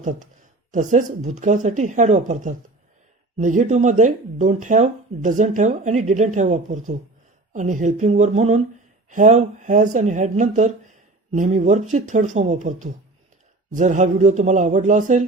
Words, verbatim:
तसेच भूतकाळासाठी हॅड वापरतात. निगेटिव्हमध्ये don't have, doesn't have आणि डिडंट हॅव वापरतो. आणि हेल्पिंग वर्ब म्हणून हॅव, हॅज आणि हॅड नंतर नेहमी वर्बची थर्ड फॉर्म वापरतो. जर हा व्हिडिओ तुम्हाला आवडला असेल